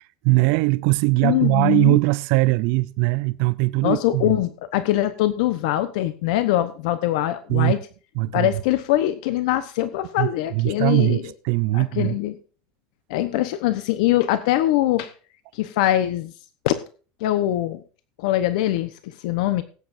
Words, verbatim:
né? Ele conseguia atuar em Uhum. outra série ali, né? Então tem tudo isso. Nossa, o, aquele ator do Walter, né? Do Walter Wa- E, White, parece que ele foi, que ele nasceu para fazer justamente, aquele, tem muito, né? aquele. É impressionante, assim. E o- até o que faz, que é o colega dele, esqueci o nome.